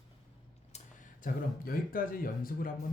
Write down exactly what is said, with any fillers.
자, 그럼 여기까지 연습을 한번